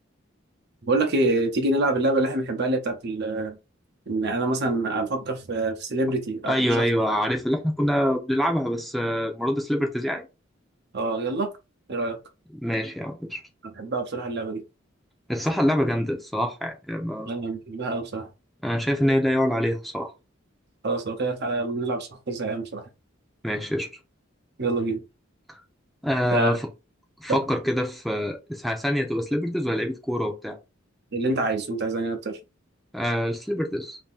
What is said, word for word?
بقول لك ايه، تيجي نلعب اللعبه اللي احنا بنحبها اللي هي بتاعت ال- ان انا مثلا افكر في في سيلبرتي او في ايوه شخص. ايوه عارف اللي احنا كنا بنلعبها بس آه، المره دي سليبرتيز يعني. اه يلا، ايه رايك؟ ماشي يا عم قشطة. انا بحبها بصراحه اللعبه دي. الصراحه اللعبه جامده الصراحه يعني أنا انا بحبها قوي بصراحه. أنا شايف ان هي لا يعلى عليها الصراحه. خلاص لو كده تعالى نلعب شخص زي بصراحه. ماشي قشطة. يلا بينا. آه ده ف... فكر كده في آه، ثانيه تبقى سليبرتيز ولا لعيبه كوره وبتاع. اللي انت عايزه، انت عايز ايه اكتر؟ آه سليبرتيز.